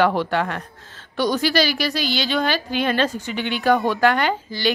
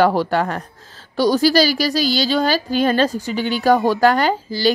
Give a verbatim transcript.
होता है। तो उसी तरीके से ये जो है तीन सौ साठ डिग्री का होता है, लेकिन